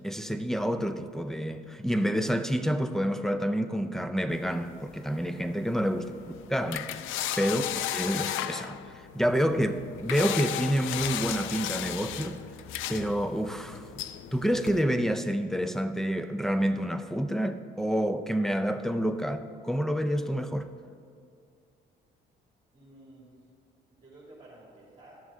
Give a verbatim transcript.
Ese sería otro tipo de... Y en vez de salchicha, pues podemos probar también con carne vegana, porque también hay gente que no le gusta la carne, pero eh, esa. Ya veo que, veo que tiene muy buena pinta el negocio, pero uff, ¿tú crees que debería ser interesante realmente una food truck o que me adapte a un local? ¿Cómo lo verías tú mejor? Mm, yo creo que para empezar